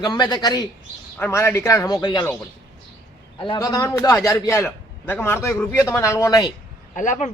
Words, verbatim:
ગમે તે કરી અને મારા દીકરાને હમો કરી આલવો પડશે. તો તમારે હું દસ હજાર રૂપિયા આલો, નકર મારે તો એક રૂપિયો તમારે આલવો નહીં. અલા પણ